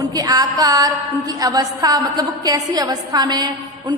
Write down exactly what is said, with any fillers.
उनके आकार, उनकी अवस्था, मतलब वो कैसी अवस्था में, उन